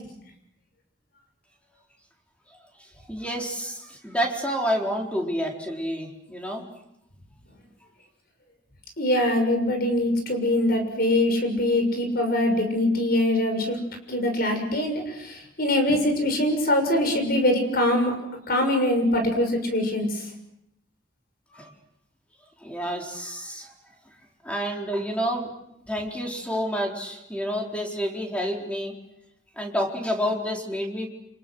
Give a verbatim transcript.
Yes, that's how I want to be actually, you know. Yeah, everybody needs to be in that way. We should be keep our dignity and uh, we should keep the clarity. And in every situations, also we should be very calm, calm in, in particular situations. Yes. And uh, you know, thank you so much. You know, this really helped me. And talking about this made me